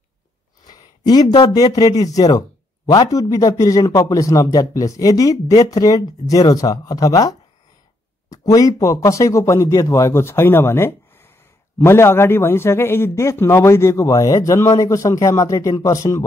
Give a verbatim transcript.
If the death rate is zero, what would be the present population of that place? यदि death rate zero छ अथवा कोही कसैको पनि डेथ भएको छैन भने मैले अगाडि भनिसके यदि डेथ नभइदिएको भए जन्मनेको संख्या मात्रै ten percent